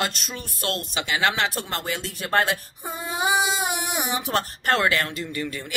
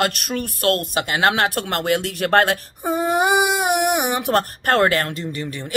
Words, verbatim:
a true soul sucker. And I'm not talking about where it leaves your body like, ah, I'm talking about power down, doom, doom, doom.